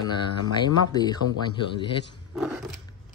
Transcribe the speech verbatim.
là máy móc thì không có ảnh hưởng gì hết.